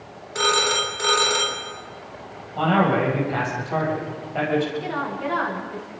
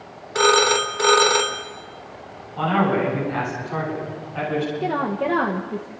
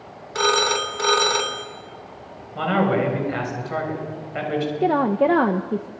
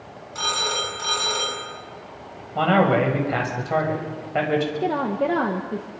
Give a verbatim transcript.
On our way, we passed the target, at which... Get on, get on.